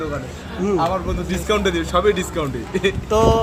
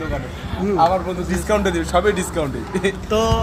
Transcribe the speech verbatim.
আমার বন্ধু ডিসকাউন্টে দিবে, সবই ডিসকাউন্টে। তো